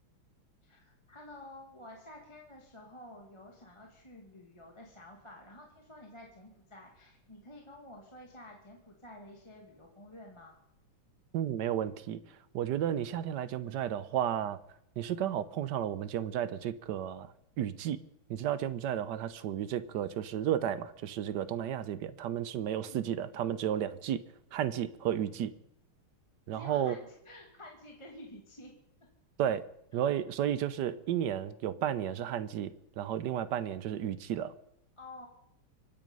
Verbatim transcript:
Hello，我夏天的时候有想要去旅游的想法，然后听说你在柬埔寨，你可以跟我说一下柬埔寨的一些旅游攻略吗？嗯，没有问题。我觉得你夏天来柬埔寨的话，你是刚好碰上了我们柬埔寨的这个雨季。你知道柬埔寨的话，它处于这个就是热带嘛，就是这个东南亚这边，他们是没有四季的，他们只有两季，旱季和雨季。然只有旱季、后旱季跟雨季。对，所以所以就是一年有半年是旱季，然后另外半年就是雨季了。哦，